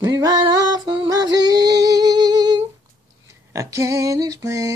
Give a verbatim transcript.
me right off of my feet. I can't explain.